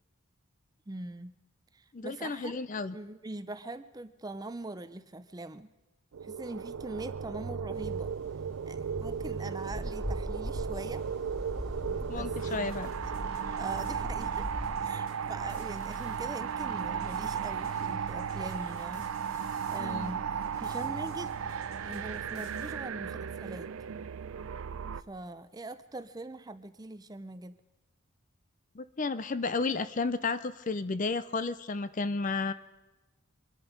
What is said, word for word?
مم. دول بس كانوا احيانا حلوين قوي. مش بحب التنمر اللي في افلامه. بحس ان في كمية تنمر رهيبة. يعني ممكن انا عقلي تحليلي شوية ممكن بس. شوية فعلا. اه دي حقيقة. ف يعني عشان كده يمكن ماليش قوي في في افلامه يعني. آم، هشام ماجد ما سمعتلوش غير المسلسلات. فايه اكتر فيلم حبيتيه لهشام ماجد؟ بصي انا بحب قوي الافلام بتاعته في البداية خالص لما كان مع